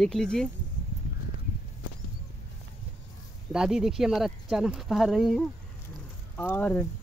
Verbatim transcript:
देख लीजिए दादी, देखिए हमारा चाना पार रही हैं और